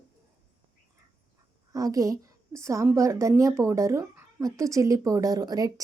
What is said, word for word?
ಹಾಗೆ ಸಾಂಬಾರ್ ಧನಿಯಾ ಪೌಡರು ಮತ್ತು chilli powder, red